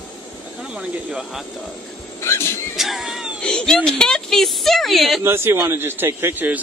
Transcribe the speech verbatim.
I kind of want to get you a hot dog. You can't be serious! Unless you want to just take pictures.